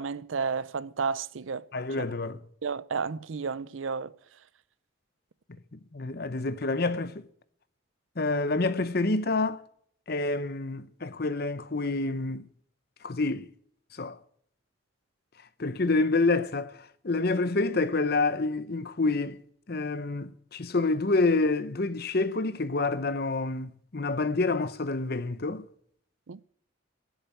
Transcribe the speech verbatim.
veramente fantastiche. Ah, io le Cioè, adoro. io- eh, anch'io, anch'io. Eh, Ad esempio, la mia, pref- eh, la mia preferita è, mm, è quella in cui, mm, così, so, per chiudere in bellezza, la mia preferita è quella in, in cui ehm, ci sono i due, due discepoli che guardano mm, una bandiera mossa dal vento